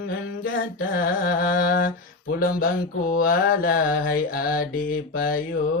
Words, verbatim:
Gata pulang bangku alahai adik payu